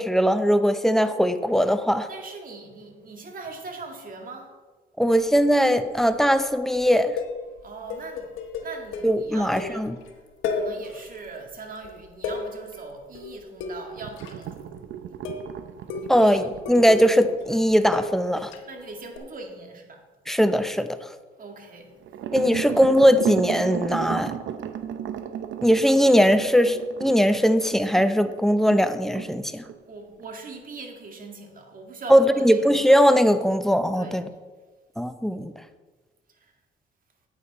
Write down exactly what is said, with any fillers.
职了，如果现在回国的话，但是你你你现在还是在上学吗？我现在啊大四毕业，哦，那那你就你要么就马上。可能也是相当于你要么就是走一艺通道，要么哦，应该就是一一打分了。那你得先工作一年是吧是的，是的。？OK，哎，你是工作几年拿？你是一年是一年申请，还是工作两年申请啊？我我是一毕业就可以申请的，我不需要哦，对，你工作。不需要那个工作。哦，对对。对，哦，明白。